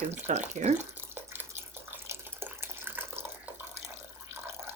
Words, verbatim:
Getting stuck here.